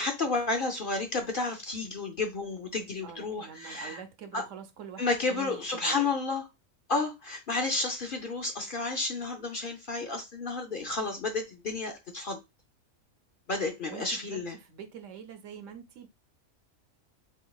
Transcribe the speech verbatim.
حتى وعيالها صغيرين كانت بتعرف تيجي وتجيبهم وتجري آه، لكن وتروح. لمّا الأولاد كبروا أ خلاص كل أمّا واحد فيهم كبروا سبحان مشغول. الله. آه، معلش أصل في دروس، أصل معلش النهارده مش هينفع ي أصل النهارده إيه، خلاص بدأت الدنيا تتفض، بدأت ما وأنتِ يبقاش في فضلتِ ال في بيت العيلة زي ما أنتِ